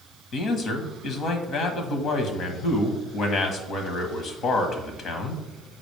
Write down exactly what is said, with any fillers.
The answer is like that of the wise man who, when asked whether it was far to the town,